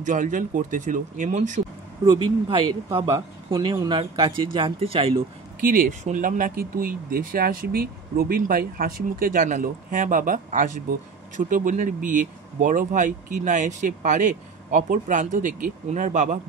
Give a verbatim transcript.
জলজল করতেছিল। এমন রবিন ভাইয়ের বাবা ফোনে ওনার কাছে জানতে চাইলো, কিরে শুনলাম নাকি তুই দেশে আসবি? রবিন ভাই হাসি মুখে জানালো, হ্যাঁ বাবা আসবো। ছোট বোনের বিয়ে বড় ভাই কি না এসে পারে? অপর প্রান্ত থেকে ওনার বাবা